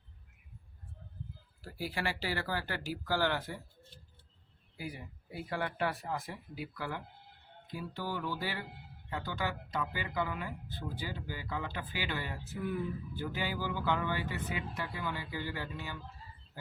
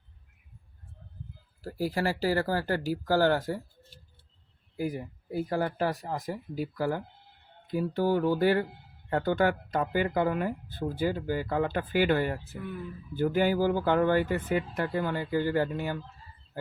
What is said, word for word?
তো এইখানে একটা এরকম একটা ডিপ কালার আছে, এই যে এই কালারটা আছে ডিপ কালার, কিন্তু রোদের এতটা তাপের কারণে সূর্যের কালারটা ফেড হয়ে যাচ্ছে। যদি আমি বলবো কারোর বাড়িতে সেট থাকে, মানে কেউ যদি অ্যাডেনিয়াম